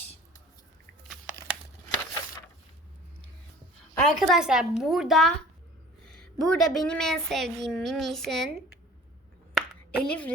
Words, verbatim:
Arkadaşlar burada burada benim en sevdiğim Miniş'in Elif